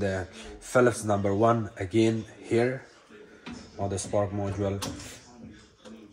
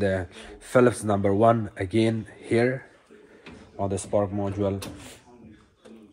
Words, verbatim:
The Philips number one again here on the spark module.